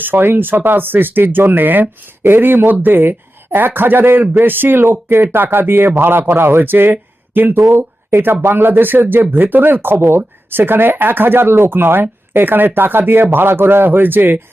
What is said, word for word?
সহিংসতা সৃষ্টির জন্য এরই মধ্যে এক হাজারের বেশি লোককে টাকা দিয়ে ভাড়া করা হয়েছে। কিন্তু এটা বাংলাদেশের যে ভেতরের খবর, সেখানে এক হাজার লোক নয়, এখানে টাকা দিয়ে ভাড়া করা হয়েছে